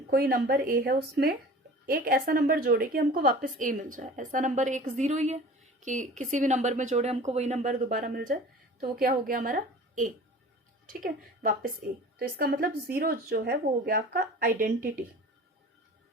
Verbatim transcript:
कोई number A है, उसमें एक ऐसा नंबर जोड़े कि हमको वापस ए मिल जाए। ऐसा नंबर एक जीरो ही है कि किसी भी नंबर में जोड़े हमको वही नंबर दोबारा मिल जाए, तो वो क्या हो गया हमारा ए, ठीक है, वापस ए। तो इसका मतलब जीरो जो है वो हो गया आपका आइडेंटिटी।